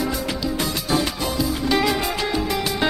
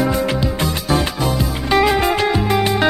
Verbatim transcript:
(no speech)